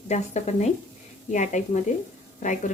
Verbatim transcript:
जास्त पण नाही, या टाईपमध्ये फ्राय करून